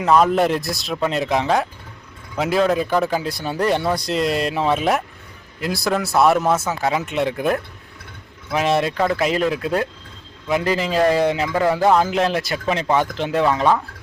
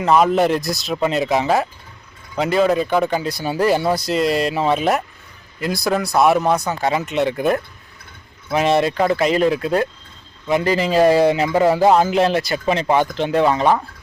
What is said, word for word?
நாலில் ரெஜிஸ்டர் பண்ணியிருக்காங்க. வண்டியோட ரெக்கார்டு கண்டிஷன் வந்து என்ஓசி இன்னும் வரல. இன்சூரன்ஸ் ஆறு மாதம் கரண்ட்டில் இருக்குது. ரெக்கார்டு கையில் இருக்குது. வண்டி நீங்கள் நம்பரை வந்து ஆன்லைனில் செக் பண்ணி பார்த்துட்டு வந்தே வாங்கலாம்.